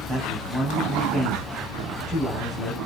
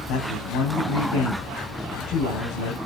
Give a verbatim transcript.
That is one weekend, two hours later.